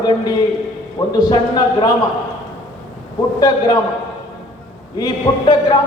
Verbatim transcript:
ಗಂಡಿ ಒಂದು ಸಣ್ಣ ಗ್ರಾಮ, ಪುಟ್ಟ ಗ್ರಾಮ. ಈ ಪುಟ್ಟ ಗ್ರಾಮ